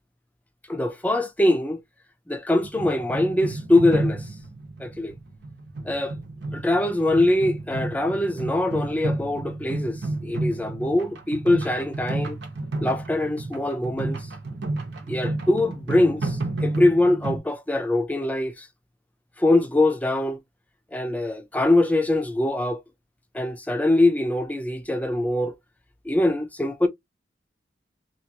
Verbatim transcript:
The first thing that comes to my mind is togetherness. Actually, uh, travels only uh, travel is not only about the places. It is about people sharing time, laughter, and small moments. A tour brings everyone out of their routine lives. Phones goes down, and uh, conversations go up, and suddenly we notice each other more. Even simple